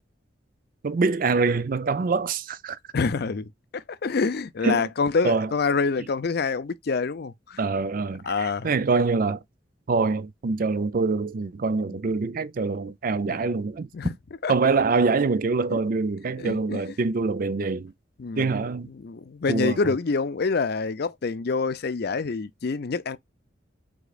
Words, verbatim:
Nó Big Ari, nó cấm Lux. Là con thứ Rồi. con Ari là con thứ hai ông biết chơi đúng không? Ờ, ờ. À, Thế này coi như là thôi không chơi luôn, tôi thì coi như là đưa đứa khác chơi luôn, ao giải luôn. Không phải là ao giải nhưng mà kiểu là tôi đưa người khác chơi luôn, là team tôi là bền nhì chứ hả. về nhì Thua có được cái gì không? Ý là góp tiền vô xây giải thì chỉ là nhất ăn.